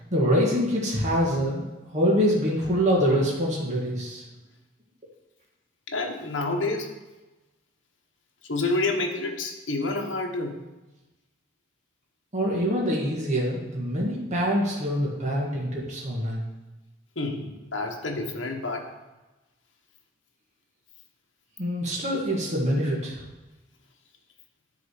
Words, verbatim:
The raising kids has uh, always been full of the responsibilities. And nowadays, social media makes it even harder. Or even the easier, the many parents learn the parenting tips online. Hmm, that's the different part. Mm, still, it's the benefit.